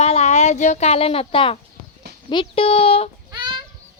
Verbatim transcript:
કાલે આયો જો કાલે નતા બિટ્ટુ